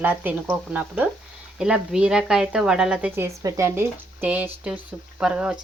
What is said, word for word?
ఇలా తినుకోకున్నప్పుడు ఇలా బీరకాయతో వడలు అయితే చేసి పెట్టండి. టేస్ట్ సూపర్గా వచ్చింది.